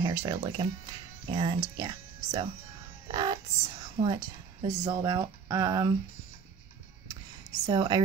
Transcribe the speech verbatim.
hairstyled like him. And yeah, so that's what this is all about. Um, so I